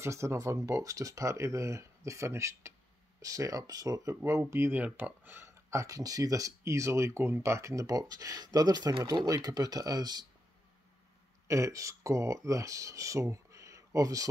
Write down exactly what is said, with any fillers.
everything I've unboxed is part of the, the finished setup, so it will be there, but I can see this easily going back in the box. The other thing I don't like about it is it's got this, so obviously